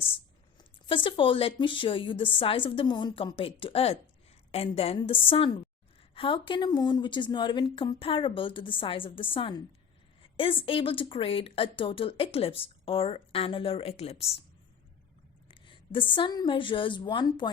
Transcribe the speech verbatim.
First of all, let me show you the size of the moon compared to Earth, and then the sun. How can a moon, which is not even comparable to the size of the sun, is able to create a total eclipse or annular eclipse? The sun measures one point